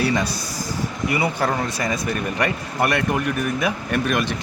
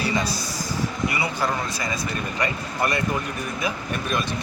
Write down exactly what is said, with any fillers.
Sinus. You know coronary sinus very well, right? All I told you during the embryology